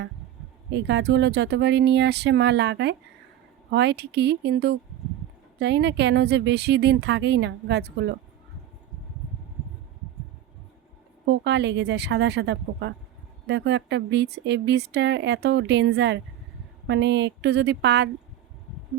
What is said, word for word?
এই গাছগুলো যতবারই নিয়ে আসে মা লাগায়, হয় ঠিকই, কিন্তু জানি না কেন যে বেশি দিন থাকেই না গাছগুলো, পোকা লেগে যায়, সাদা সাদা পোকা। দেখো একটা ব্রিজ, এই ব্রিজটা এত ডেঞ্জার, মানে একটু যদি পা